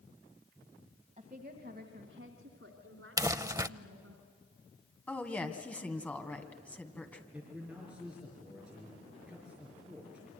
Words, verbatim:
A figure covered from head to foot in black. Oh, yes, he sings all right, said Bertram. If renounces authority, cuts the thwart